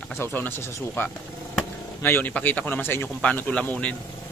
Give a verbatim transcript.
Nakasawsaw na siya sa suka. Ngayon, ipakita ko naman sa inyo kung paano ito lamunin.